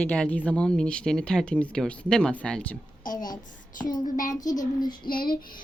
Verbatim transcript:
Geldiği zaman minişlerini tertemiz görsün değil mi Aselcim? Evet. Çünkü bence de minişleri